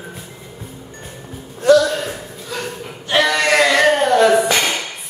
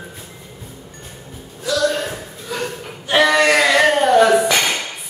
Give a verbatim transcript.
Yes!